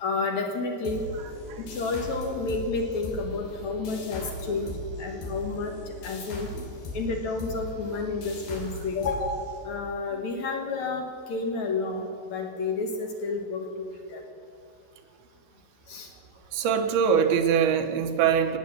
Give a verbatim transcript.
Uh, definitely. It's also make me think about how much has changed and how much as in in the terms of human in the same way. Uh, we have uh, came along, but there is still work to be done. So true, it is uh, inspiring to